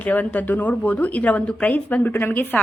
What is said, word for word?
ಒಂದು ನೋಡ್ಬೋದು. ಇದರ ಒಂದು ಪ್ರೈಸ್ ಬಂದ್ಬಿಟ್ಟು ನಮಗೆ